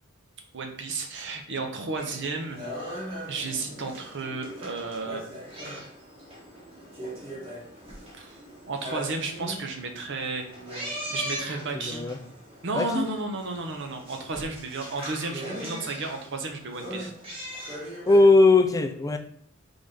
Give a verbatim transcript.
One Piece. Et en troisième, j'hésite entre. euh, En troisième, je pense que je mettrais. Je mettrais Tu Baki. dirais Non, non, Baki? non, non, non, non, non, non, non, non. En troisième, je mets bien. En deuxième, je mets Vinland Saga. En troisième, je mets One Piece. Ok, ouais.